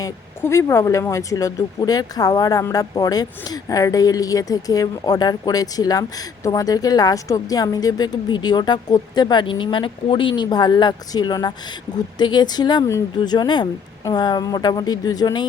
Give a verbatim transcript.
খুবই প্রবলেম হয়েছিল। দুপুরের খাবার আমরা পরে রেল ইয়ে থেকে অর্ডার করেছিলাম। তোমাদেরকে লাস্ট অবধি আমি দেবে ভিডিওটা করতে পারিনি, মানে করিনি, ভাল লাগছিল না। ঘুরতে গেছিলাম দুজনে, মোটামুটি দুজনেই